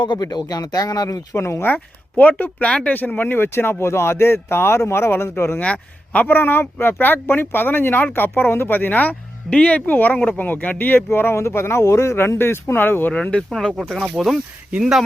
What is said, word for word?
cocopeat okay அந்த தேங்காய் நார் மிக்ஸ் பண்ணுவோங்க போட்டு பிளான்டேஷன் பண்ணி வச்சுனா போதும் அதே தாறு மரம் வளர்ந்துட்டு வருங்க அப்புறம் நான் பேக் பண்ணி பதினஞ்சு நாளுக்கு அப்புறம் வந்து பார்த்தீங்கன்னா டிஐபி உரம் கொடுப்பாங்க ஓகே டிஐபி உரம் வந்து பார்த்தீங்கன்னா ஒரு ரெண்டு ஸ்பூன் அளவு ஒரு ரெண்டு ஸ்பூன் அளவு கொடுத்தீங்கன்னா போதும் இந்த